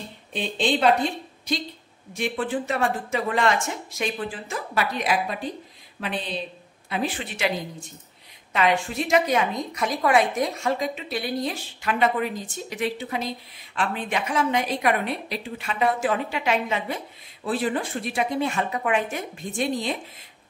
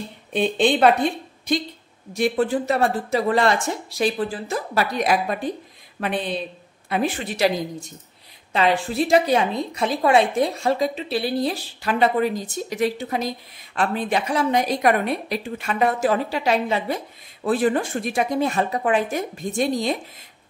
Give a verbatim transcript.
এই বাটির ঠিক যে পর্যন্ত আমার দুধটা গোলা আছে সেই পর্যন্ত বাটির এক বাটি মানে আমি সুজিটা নিয়ে নিয়েছি। তার সুজিটাকে আমি খালি কড়াইতে হালকা একটু টেলে নিয়ে ঠান্ডা করে নিয়েছি। এটা একটুখানি আমি দেখালাম না এই কারণে, একটু ঠান্ডা হতে অনেকটা টাইম লাগবে, ওই জন্য সুজিটাকে আমি হালকা কড়াইতে ভেজে নিয়ে